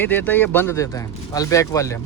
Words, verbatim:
नहीं देता, ये बंद देता है अल्बैक वाले।